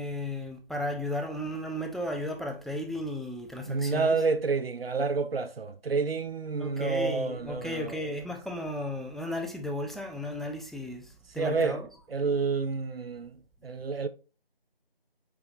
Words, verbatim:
eh, para ayudar, un método de ayuda para trading y transacciones. Nada de trading a largo plazo. Trading okay, no, no, ok, no, ok. No. Es más como un análisis de bolsa, un análisis de sí, mercado. A ver, el, el, el